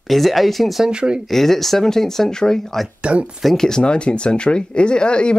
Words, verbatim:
Is it eighteenth century? Is it seventeenth century? I don't think it's nineteenth century. Is it uh, even